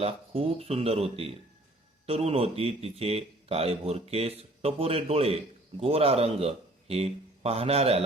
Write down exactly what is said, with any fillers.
खूप सुंदर होती. तरुण होती. तिचे काळेभोर केस, टपोरे डोळे, गोरा रंग हे पाहणाऱ्याला